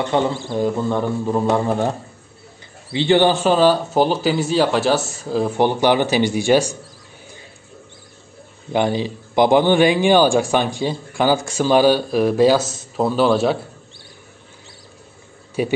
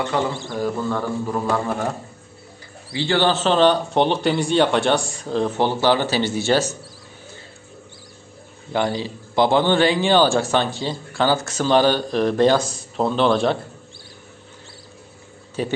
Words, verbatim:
Bakalım bunların durumlarına da. Videodan sonra folluk temizliği yapacağız. Folluklarla temizleyeceğiz. Yani babanın rengini alacak sanki. Kanat kısımları beyaz tonda olacak.